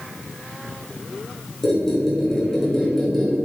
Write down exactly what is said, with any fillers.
(no speech)